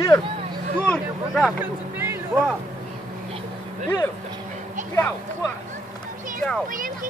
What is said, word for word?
Вверх! Стой! Так, два! Вверх! Пяу! Два! Пяу!